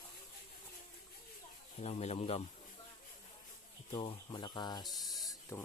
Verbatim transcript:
Yan lang, may langgam. Ito malakas itong